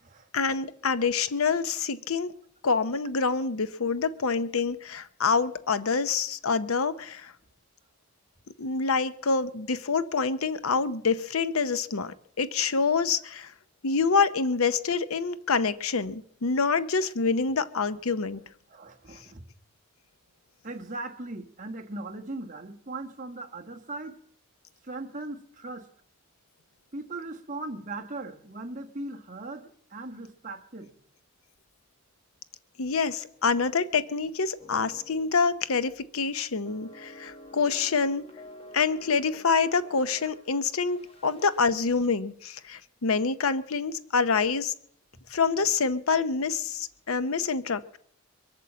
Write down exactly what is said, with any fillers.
And additional seeking common ground before the pointing out others other like uh, before pointing out different is smart. It shows you are invested in connection, not just winning the argument. Exactly, and acknowledging valid points from the other side strengthens trust. People respond better when they feel heard and respected. Yes, another technique is asking the clarification question and clarify the question instead of the assuming. Many conflicts arise from the simple mis uh, misinterpret.